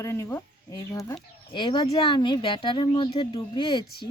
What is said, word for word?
করে নিব এইভাবে। এবার যে আমি ব্যাটারের মধ্যে ডুবিয়েছি